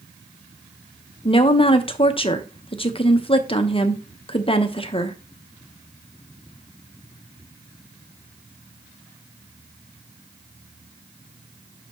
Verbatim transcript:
No amount of torture that you could inflict on him could benefit her.